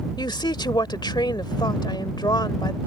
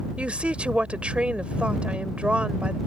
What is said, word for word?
You see to what a train of thought I am drawn by the